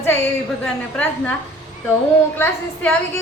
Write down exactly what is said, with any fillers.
જાય એવી ભગવાનને પ્રાર્થના. તો હું ક્લાસીસથી આવી ગઈ